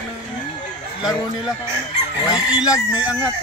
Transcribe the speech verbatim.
Laro nila. May ilag, may angat.